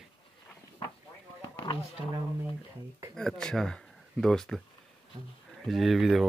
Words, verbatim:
Instagram में था एक। अच्छा दोस्त, ये भी देखो